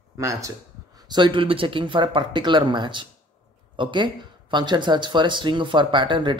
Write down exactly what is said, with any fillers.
match. So it will be checking for a particular match. Okay. Function search for a string for pattern return.